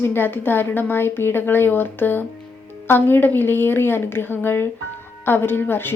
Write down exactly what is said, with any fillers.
നിന്റെ അതിദാരുണമായ പീഡകളെ ഓർത്ത് അങ്ങയുടെ വിലയേറിയ അനുഗ്രഹങ്ങൾ അവരിൽ വർഷിച്ചു.